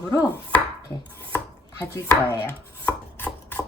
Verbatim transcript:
으로 이렇게 다질 거예요.